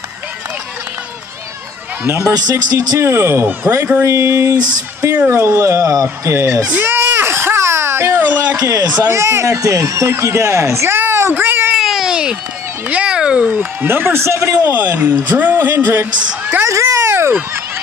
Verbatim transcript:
Number sixty-two, Gregory Spiralakis. Yeah! Spiralakis, I was yeah. connected. Thank you guys. Go, Gregory! Yo! Number seventy-one, Drew Hendricks. Go, Drew!